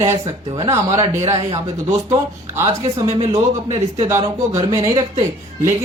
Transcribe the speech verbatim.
रह सकते हो, है ना। हमारा डेरा है यहाँ पे। तो दोस्तों आज के समय में लोग अपने रिश्तेदारों को घर में नहीं रखते, लेकिन